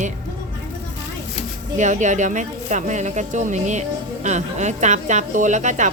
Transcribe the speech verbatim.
เดี๋ยวเดี๋ยวเดี๋ยวแม่จับให้แล้วก็จุ่มอย่างนี้อ่ะจับจับตัวแล้วก็จับ